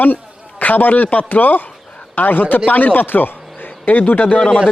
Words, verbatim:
খাবারের পাত্র আর হচ্ছে পানির পাত্র, এই দুটা দেওয়ার আমাদের